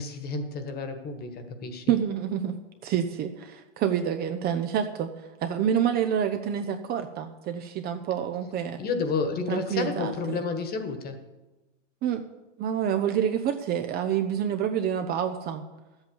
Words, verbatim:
Presidente della Repubblica, capisci? Sì, sì, capito che intendi. Certo, eh, fa meno male allora che te ne sei accorta, sei riuscita un po' comunque Io devo a ringraziare quel tranquillizzarti. problema di salute. Mh, mamma mia, vuol dire che forse avevi bisogno proprio di una pausa.